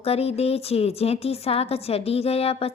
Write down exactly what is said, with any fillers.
કરી દે છે, જેથી શાક ચડી ગયા પછી